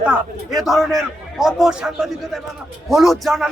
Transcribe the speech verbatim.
এ ধরনের অপসাংবাদিকতা এবং হলুদ জার্নাল